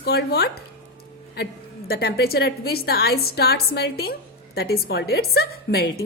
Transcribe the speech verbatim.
called what? At the temperature at which the ice starts melting, that is called its melting